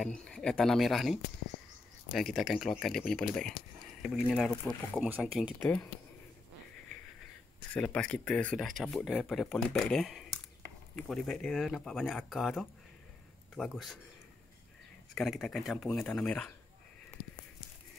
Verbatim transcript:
eh, tanah merah ni, dan kita akan keluarkan dia punya polybag. Beginilah rupa pokok musangking kita selepas kita sudah cabut daripada polybag dia. Ni polybag dia nampak banyak akar tu, tu bagus. Sekarang kita akan campur dengan tanah merah.